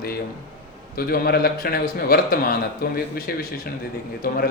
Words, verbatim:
देयम। तो जो हमारा लक्षण है उसमें वर्तमानत्व, हम एक विषय विशेषण दे देंगे तो हमारा